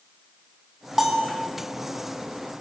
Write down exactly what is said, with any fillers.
(no speech)